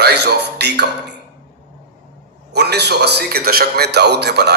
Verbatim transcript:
Rise of D company. उन्नीस सौ अस्सी के दशक में दाऊद ने बनाया